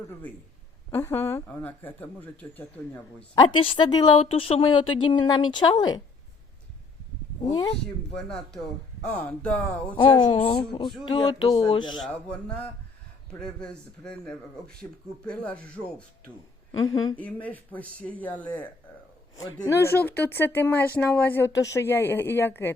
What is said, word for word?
Рви. Ага. А вона каже, та може тьотя Тоня возьме. А ти ж садила оту, що ми тоді намічали? В общем, вона то... А, да, оце О, ж усю цю я посадила, а вона привез, при... в общем, купила жовту. Угу. І ми ж посіяли один... Ну, ряд... жовту це ти маєш на увазі ото, що я, як